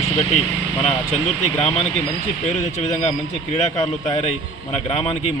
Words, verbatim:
పెట్టి మన చందుర్తి గ్రామానికి మంచి పేరు తెచ్చే విధంగా మంచి క్రీడాకారులు తయారై మన గ్రామానికి